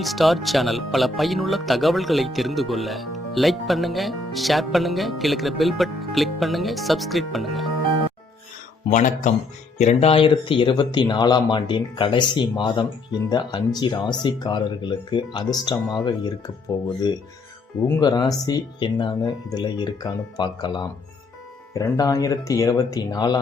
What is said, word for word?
Star channel பல பயனுள்ள தகவல்களை தெரிந்து கொள்ள லைக் பண்ணுங்க, ஷேர் பண்ணுங்க, கீழே பெல் பட்டன் கிளிக் பண்ணுங்க, சப்ஸ்கிரைப் பண்ணுங்க. வணக்கம். இரண்டாயிரத்தி இருபத்தி நாலாம் ஆண்டின் கடைசி மாதம் இந்த அஞ்சு ராசிக்காரர்களுக்கு அதிர்ஷ்டமாக இருக்க போகுது. உங்க ராசி என்னன்னு இதுல இருக்கான்னு பார்க்கலாம். இரண்டாயிரத்தி இருபத்தி நாலாம்